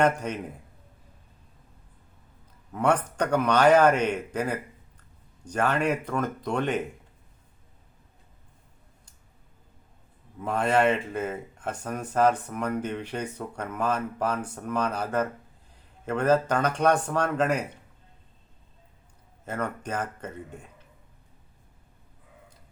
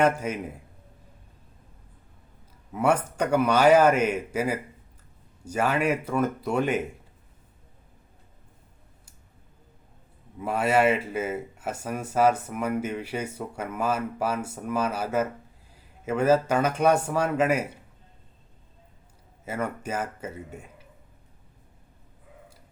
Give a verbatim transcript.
થઈને મસ્તક માયા રે તેને જાણે તૃણ તોલે. માયા એટલે આ સંસાર સંબંધી વિષય સુખ, માન પાન સન્માન આદર એ બધા તણખલા સમાન ગણે, એનો ત્યાગ કરી દે.